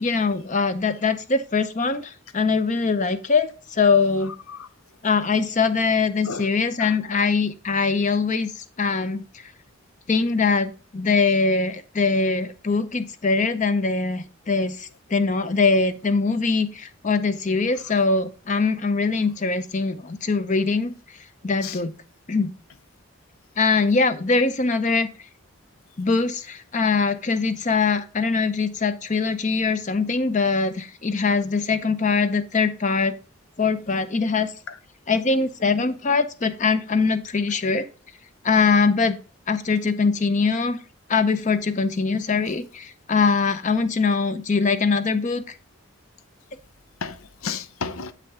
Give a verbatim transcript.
you know, uh, that that's the first one, and I really like it. So uh, I saw the the series, and I I always um think that the the book it's better than the the s- the no the the movie or the series. So I'm I'm really interested to reading that book. And yeah, there is another books because it's a I don't know if it's a trilogy or something, but it has the second part, the third part, fourth part. It has I think seven parts, but I'm I'm not pretty sure. Uh, but after to continue, uh, before to continue, sorry, uh, I want to know, do you like another book?